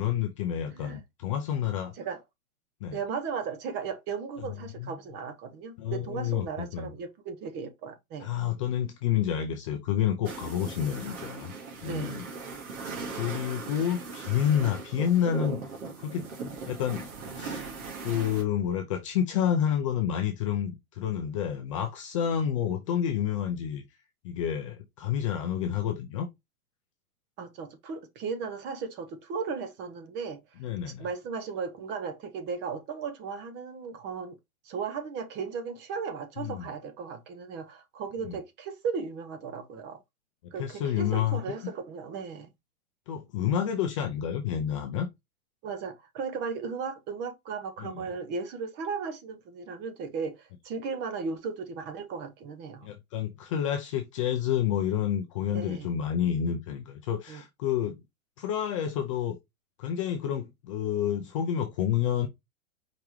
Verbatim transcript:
그런 느낌의 약간 동화 속 나라. 제가 네. 네 맞아, 맞아요. 제가 여 영국은 사실 가 어. 보진 않았거든요. 근데 동화 속 어 나라처럼 그렇구나. 예쁘긴 되게 예뻐요. 네. 아 어떤 느낌인지 알겠어요. 거기는 꼭 가 보고 싶네요 진짜. 네. 그리고 비엔나. 비엔나는 그렇게 약간 그 뭐랄까 칭찬하는 거는 많이 들은 들었는데 막상 뭐 어떤 게 유명한지 이게 감이 잘 안 오긴 하거든요. 아 저 저 프로 비엔나는 사실 저도 투어를 했었는데 지 네네네. 말씀하신 거에 공감이 되게 내가 어떤 걸 좋아하는 건 좋아하느냐 개인적인 취향에 맞춰서 음. 가야 될 것 같기는 해요. 거기는 음. 되게 캐슬이 유명하더라고요. 어 그 그 캐슬 캐슬 투어를 유명하고 했었거든요. 네. 또 음악의 도시 아닌가요? 비엔나 하면? 맞아. 그러니까 만약에 음악 음악과 막 그런 네네. 걸 예술을 사랑하시는 분이라면 되게 음. 즐길 만한 요소들이 많을 것 같기는 해요. 약간 클래식, 재즈 뭐 이런 공연들이 좀 네. 많이 있는 편인가요? 저 네. 그 프라하에서도 굉장히 그런 그 소규모 공연